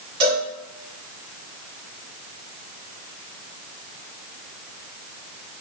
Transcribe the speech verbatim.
(no speech)